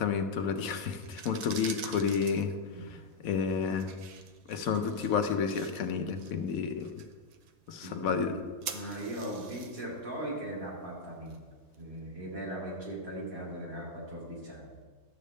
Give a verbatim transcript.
praticamente, molto piccoli e, e sono tutti quasi presi al canile, quindi sono salvati. No, io ho Pizzer Toy che è da appartamento ed è la vecchietta di casa che ha quattordici anni.